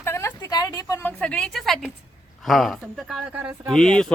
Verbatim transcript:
नसती काढली पण मग सगळी हिच्यासाठीच हा ही